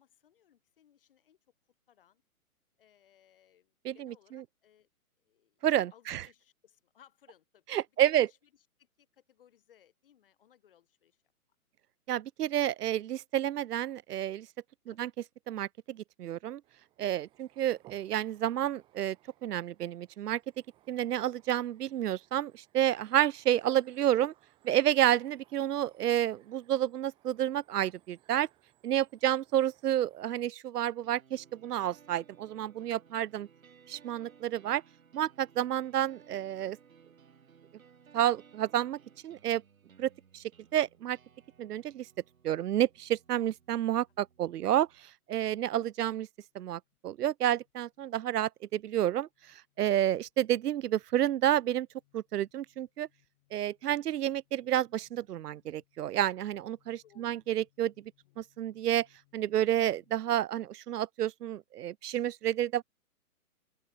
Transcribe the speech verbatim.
Ama sanıyorum ki senin işini en çok kurtaran, eee, Benim genel olarak, için eee, eee, fırın. alışveriş kısmı Ha, fırın tabii. Bir de Evet. alışverişteki kategorize, değil mi? Ona göre alışveriş yapmak. Ya, bir kere, eee, listelemeden, eee, liste tutmadan kesinlikle markete gitmiyorum. Eee, çünkü, eee, yani, zaman, eee, çok önemli benim için. Markete gittiğimde ne alacağımı bilmiyorsam, işte, her şey alabiliyorum ve eve geldiğimde bir kere onu, eee, buzdolabına sığdırmak ayrı bir dert. Ne yapacağım sorusu, hani, şu var, bu var, keşke bunu alsaydım, o zaman bunu yapardım pişmanlıkları var. Muhakkak zamandan, eee, s sağ kazanmak için, eee, pratik bir şekilde markete gitmeden önce liste tutuyorum. Ne pişirsem listem muhakkak oluyor. Eee, ne alacağım listesi de muhakkak oluyor. Geldikten sonra daha rahat edebiliyorum. Eee, işte, dediğim gibi fırın da benim çok kurtarıcım çünkü, eee, tencere yemekleri biraz başında durman gerekiyor. Yani, hani, onu karıştırman Doğru. gerekiyor dibi tutmasın diye. Hani, böyle, daha, hani, şunu atıyorsun, eee, pişirme süreleri de